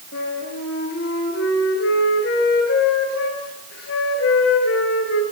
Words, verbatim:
(no speech)